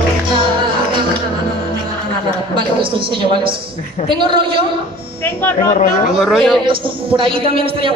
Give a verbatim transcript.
Vale, pues te enseño, vale. Tengo rollo. Tengo rollo. Tengo rollo. Eh, pues, por ahí también estaría